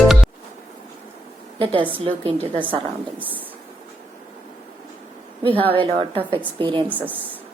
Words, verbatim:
Let us look into the surroundings. We have a lot of experiences